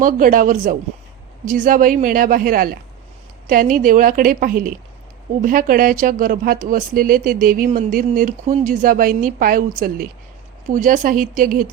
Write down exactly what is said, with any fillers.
मग गडावर जाऊ. जिजाबाई मेण्याबाहेर आल्या. त्यांनी देवळाकडे पाहिले. उभ्या कड्याच्या गर्भात वसलेले ते देवी मंदिर निरखून जिजाबाईंनी पाय उचलले. पूजा साहित्य घेतले.